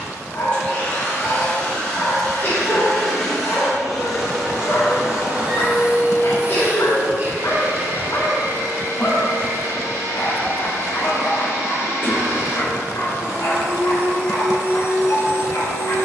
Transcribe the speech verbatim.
(no speech)